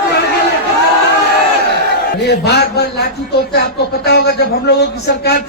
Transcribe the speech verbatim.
ये बार बार लाठी तोड़ते, आपको पता होगा जब हम लोगों की सरकार